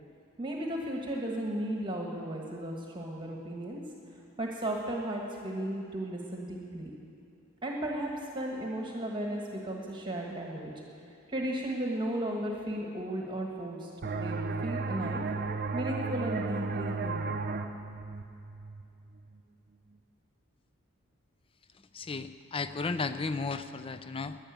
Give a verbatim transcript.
Maybe the future doesn't need louder voices or stronger opinions, but softer hearts willing to listen deeply. And perhaps when emotional awareness becomes a shared language, tradition will no longer feel old or forced. They will feel alive, meaningful, and deeply human. See, I couldn't agree more for that, you know.